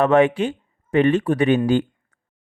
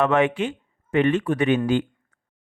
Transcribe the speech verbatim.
బాబాయ్కి పెళ్ళి కుదిరింది.